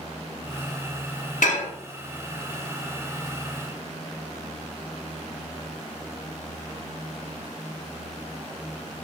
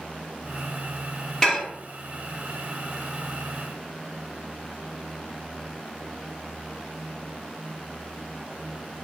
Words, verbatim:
(no speech)